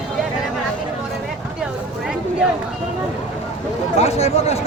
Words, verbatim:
বাসায় প্রকাশ